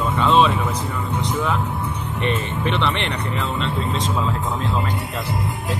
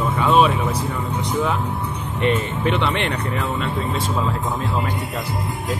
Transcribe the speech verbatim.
trabajadores, los vecinos de nuestra ciudad, eh, pero también ha generado un alto ingreso para las economías domésticas de